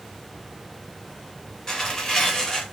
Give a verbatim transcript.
(no speech)